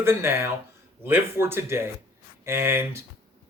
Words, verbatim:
the now, live for today, and